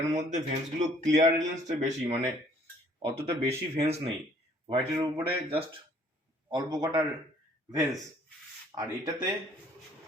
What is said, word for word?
এর মধ্যে ভেন্সগুলো ক্লিয়ারেন্সটা বেশি, মানে অতটা বেশি ভেন্স নেই, হোয়াইটের উপরে জাস্ট অল্প কটার ভেন্স। আর এটাতে